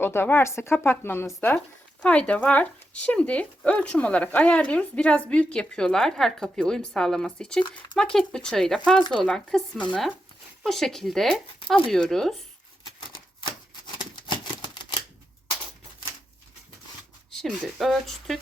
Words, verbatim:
oda varsa kapatmanızda fayda var. Şimdi ölçüm olarak ayarlıyoruz. Biraz büyük yapıyorlar her kapıya uyum sağlaması için. Maket bıçağıyla fazla olan kısmını bu şekilde alıyoruz. Şimdi ölçtük.